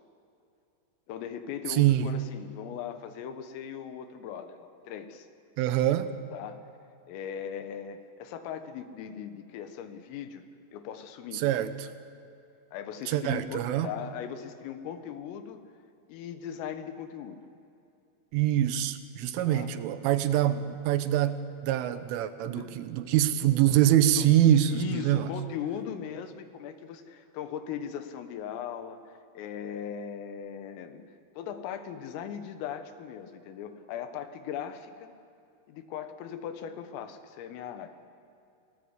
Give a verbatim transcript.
Então, de repente, vamos supor Sim. assim, vamos lá fazer eu, você e o outro brother. Três, Aham. tá? É, essa parte de, de, de- de criação de vídeo, eu posso assumir. Certo. Aí vocês criam, Certo. co- Aham. tá? Aí vocês criam conteúdo e design de conteúdo, Isso, tá? justamente. A parte da parte da, da, da- do que, do que dos Do, exercícios, dos isso, negócios. conteúdo mesmo e como é que você. Então, roteirização de aula, é, toda a parte, o design didático mesmo, entendeu? Aí a parte gráfica e de corte, por exemplo, pode deixar que eu faço, que isso é a minha área.